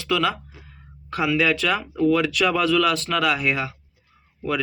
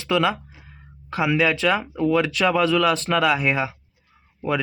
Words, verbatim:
असतो ना, खांद्याच्या वरच्या बाजूला असणारा आहे हा.